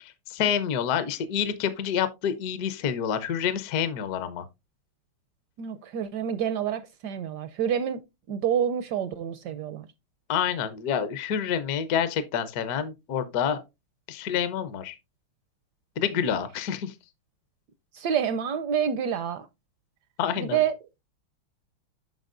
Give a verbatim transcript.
Sevmiyorlar. İşte iyilik yapınca yaptığı iyiliği seviyorlar. Hürrem'i sevmiyorlar ama. Yok, Hürrem'i genel olarak sevmiyorlar. Hürrem'in doğmuş olduğunu seviyorlar. Aynen. Ya Hürrem'i gerçekten seven orada bir Süleyman var. Bir de Güla. Süleyman ve Güla. Bir Aynen. de